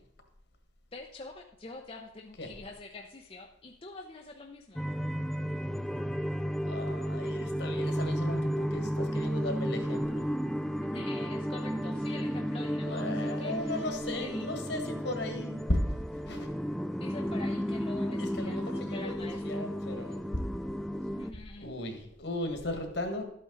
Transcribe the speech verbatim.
De hecho, yo ya tengo ¿Qué? que ir a hacer ejercicio y tú vas a ir a hacer lo mismo. Ay, está bien, esa misma porque estás queriendo darme el ejemplo. Eh, es correcto, sí, el ejemplo del negocio. No, no, no sé, no sé si por ahí. Dice por ahí que luego me es que a lo mejor se queda al maestro. Pero... Uy, uy, ¿me estás retando?